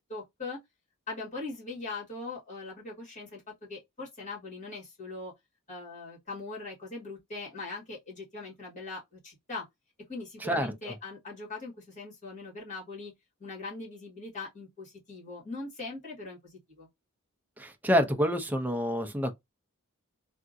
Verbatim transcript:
TikTok, abbia un po' risvegliato, uhm, la propria coscienza il fatto che forse Napoli non è solo, uhm, camorra e cose brutte, ma è anche eggettivamente una bella, uhm, città. E quindi sicuramente Certo. han ha giocato in questo senso, almeno per Napoli, una grande visibilità in positivo. Non sempre, però in positivo. Certo, quello sono son d'ac